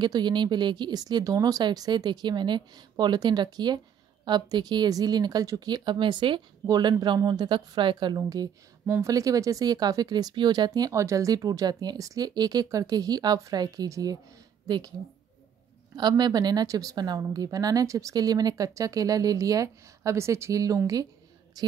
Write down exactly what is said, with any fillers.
तो ये नहीं मिलेगी, इसलिए दोनों साइड से देखिए मैंने पॉलीथीन रखी है। अब देखिए इजीली निकल चुकी है। अब मैं इसे गोल्डन ब्राउन होने तक फ्राई कर लूँगी। मूंगफली की वजह से ये काफ़ी क्रिस्पी हो जाती हैं और जल्दी टूट जाती हैं, इसलिए एक एक करके ही आप फ्राई कीजिए। देखिए अब मैं बनाना चिप्स बनाऊँगी। बनाना चिप्स के लिए मैंने कच्चा केला ले लिया है। अब इसे छील लूँगी।